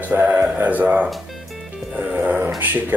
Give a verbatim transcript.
Ez a uh, siker